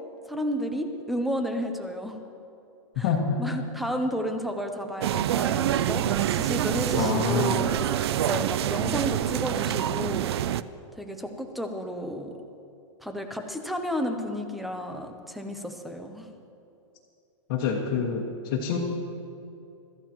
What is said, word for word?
사람들이 응원을 해줘요. 막 다음 돌은 저걸 잡아야 하고 지식을 해주시고 막 영상도 찍어주시고 되게 적극적으로 다들 같이 참여하는 분위기라 재밌었어요. 맞아요. 그 제 친구